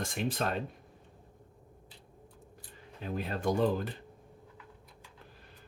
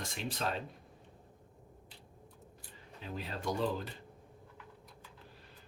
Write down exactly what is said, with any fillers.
the same side, and we have the load